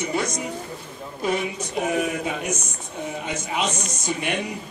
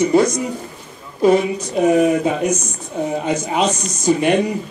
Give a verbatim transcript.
müssen. Und äh, da ist äh, als erstes zu nennen